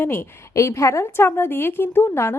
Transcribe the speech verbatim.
এই ভেড়ার চামড়া দিয়ে কিন্তু নানা